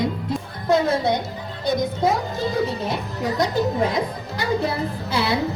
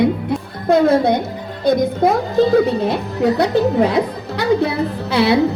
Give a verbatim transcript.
For women, it is called kikudinge, reflecting grace, elegance, and